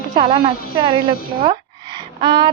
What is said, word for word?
చాలా నచ్చారు ఈ లుక్లో.